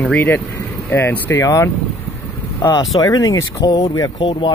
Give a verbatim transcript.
read it and stay on. Uh, so everything is cold. We have cold water.